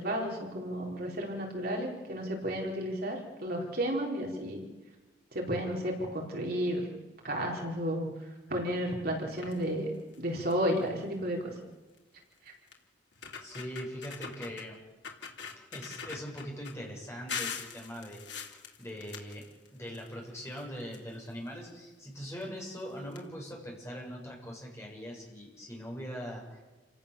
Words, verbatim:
son como reservas naturales que no se pueden utilizar, los queman y así se pueden, no sé, pues, construir casas o poner plantaciones de, de soya, ese tipo de cosas. Sí, fíjate que es, es un poquito interesante este tema de, de, de la protección de, de los animales. Si te soy honesto, no me he puesto a pensar en otra cosa que haría si, si no hubiera